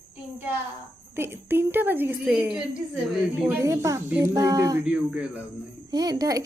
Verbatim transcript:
তিনটা তিনটা বাজে গেছে। ওরে বাপ রে বাপ, ভিডিও উঠে লাভ নাই। হ্যাঁ